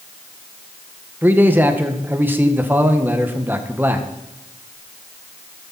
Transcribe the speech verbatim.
Three days after, I received the following letter from Doctor Black.